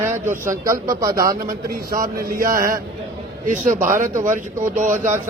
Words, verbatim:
जो संकल्प प्रधानमंत्री साहब ने लिया है इस भारत वर्ष को दो हजार